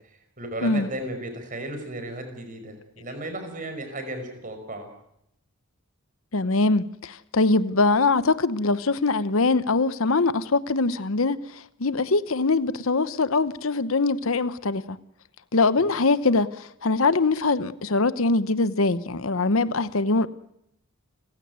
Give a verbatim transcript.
والعلماء إمم. دايما بيتخيلوا سيناريوهات جديدة لما يلاحظوا يعني حاجة مش متوقعة. تمام. طيب أنا أعتقد لو شُفنا ألوان أو سمعنا أصوات كده مش عندنا، بيبقى في كائنات بتتواصل أو بتشوف الدنيا بطريقة مختلفة. لو قابلنا حياة كده، هنتعلم نفهم إشارات يعني جديدة إزاي؟ يعني العلماء بقى هيترجموا